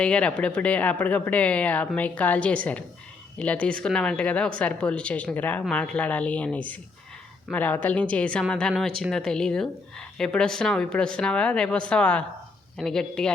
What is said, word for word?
గారు అప్పుడప్పుడే అప్పటికప్పుడే అమ్మాయికి కాల్ చేశారు, ఇలా తీసుకున్నామంట కదా, ఒకసారి పోలీస్ స్టేషన్కి రా మాట్లాడాలి అనేసి. మరి అవతల నుంచి ఏ సమాధానం వచ్చిందో తెలీదు. ఎప్పుడు వస్తున్నావు, ఇప్పుడు వస్తున్నావా, రేపు వస్తావా అని గట్టిగా